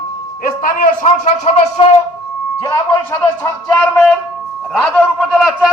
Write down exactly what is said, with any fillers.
স্থানীয় সংসদ সদস্য, জেলা পরিষদের চেয়ারম্যান, রাজৌর উপজেলা